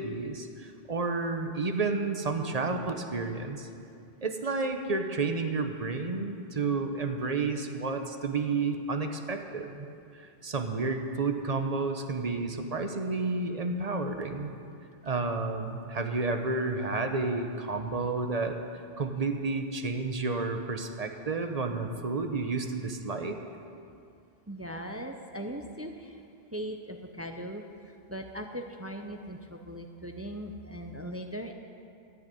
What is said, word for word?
days, or even some travel experience. It's like you're training your brain to embrace what's to be unexpected. Some weird food combos can be surprisingly empowering. Um, have you ever had a combo that completely changed your perspective on the food you used to dislike? Yes, I used to hate avocado, but after trying it in chocolate pudding and later